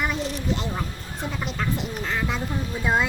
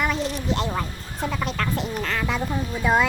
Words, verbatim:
Mahilig ng D I Y. So, papakita ko sa inyo na bagong budol